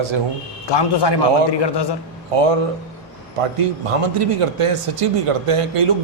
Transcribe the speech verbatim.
से हूँ। काम तो सारे महामंत्री करता है सर, और पार्टी महामंत्री भी करते हैं, सचिव भी करते हैं, कई लोग